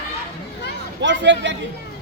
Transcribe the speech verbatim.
perfect batting